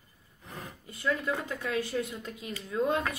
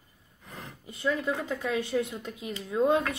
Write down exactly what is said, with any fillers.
Еще не только такая, еще есть вот такие звездочки.